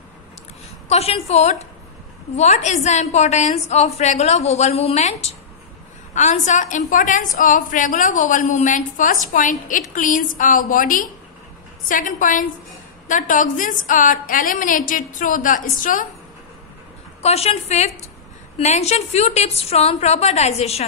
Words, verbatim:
Question fourth. What is the importance of regular vowel movement? Answer. Importance of regular vowel movement. First point, it cleans our body. Second point, the toxins are eliminated through the stool. Question fifth. Mention few tips from proper digestion.